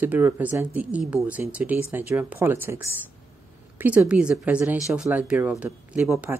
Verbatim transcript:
to be represent the Igbos in today's Nigerian politics. Peter Obi is the Presidential Flag Bearer of the Labour Party.